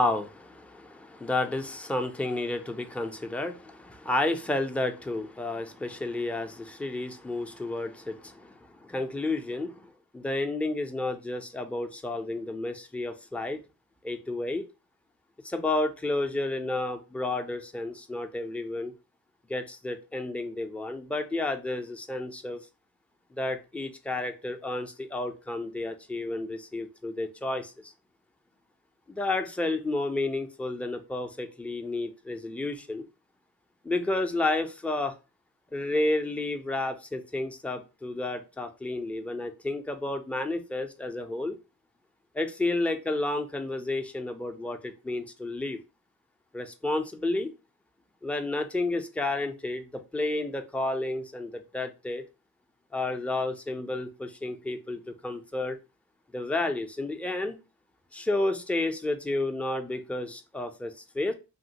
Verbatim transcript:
Wow, that is something needed to be considered. I felt that too, uh, especially as the series moves towards its conclusion. The ending is not just about solving the mystery of Flight eight two eight, it's about closure in a broader sense. Not everyone gets that ending they want, but yeah, there's a sense of that each character earns the outcome they achieve and receive through their choices. That felt more meaningful than a perfectly neat resolution because life uh, rarely wraps its things up to that uh, cleanly. When I think about Manifest as a whole, it feels like a long conversation about what it means to live responsibly when nothing is guaranteed. The plane, the callings, and the death date are all symbol pushing people to comfort the values. In the end, show stays with you not because of its faith